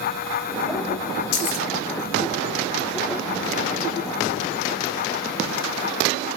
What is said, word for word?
(no speech)